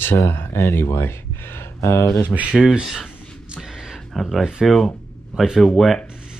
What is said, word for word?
uh, anyway, uh, there's my shoes. How do they feel? They feel wet.